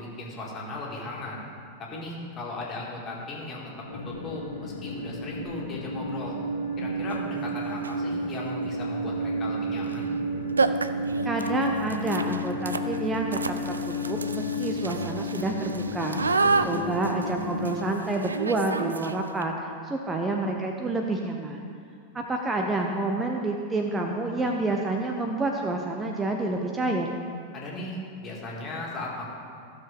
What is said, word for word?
bikin suasana lebih hangat. Tapi nih, kalau ada anggota tim yang tetap tertutup meski udah sering tuh diajak ngobrol, kira-kira pendekatan apa sih yang bisa membuat mereka lebih nyaman? Kadang ada anggota tim yang tetap tertutup meski suasana sudah terbuka. Coba ajak ngobrol santai berdua di luar rapat supaya mereka itu lebih nyaman. Apakah ada momen di tim kamu yang biasanya membuat suasana jadi lebih cair? Ada nih, biasanya saat